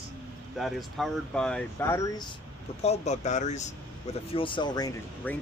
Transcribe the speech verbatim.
that is powered by batteries, propelled by batteries with a fuel cell range, range